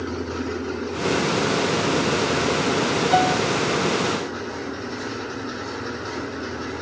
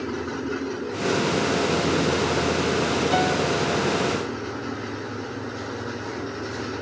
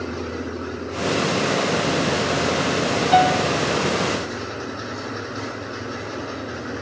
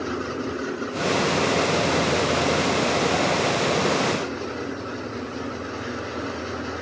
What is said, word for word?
(no speech)